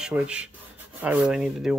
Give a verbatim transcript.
which I really need to do